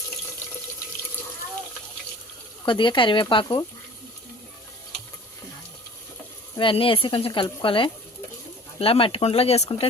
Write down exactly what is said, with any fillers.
కొద్దిగా కరివేపాకు ఇవన్నీ వేసి కొంచెం కలుపుకోవాలి. ఇలా మట్టి కుండలో చేసుకుంటే